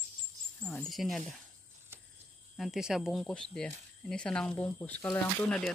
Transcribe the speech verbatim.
Nah, di sini ada. Nanti saya bungkus dia. Ini senang bungkus. Kalau yang tuna dia